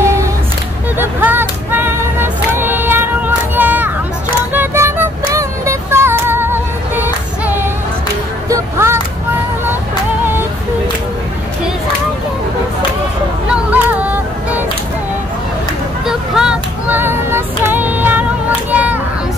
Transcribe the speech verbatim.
The past when I say I don't want, yeah, I'm stronger than I've been before. This is the part when I break through, 'cause I can't resist no more. This is the part when I say I don't want, yeah, I'm